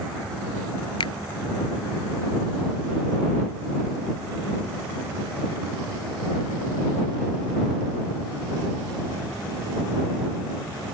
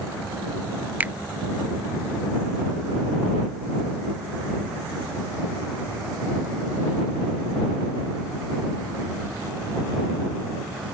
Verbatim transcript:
(no speech)